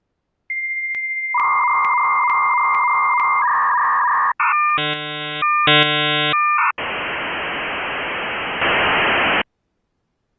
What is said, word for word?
(no speech)